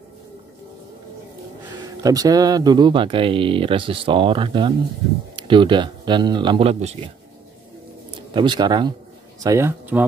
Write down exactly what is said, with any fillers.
Tapi saya dulu pakai resistor dan dioda dan lampu led bos ya. Tapi sekarang saya cuma